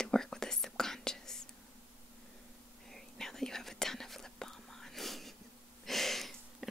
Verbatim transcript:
to work with the subconscious. Now that you have a ton of lip balm on.